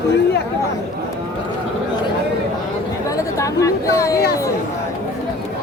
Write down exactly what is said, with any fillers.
দাম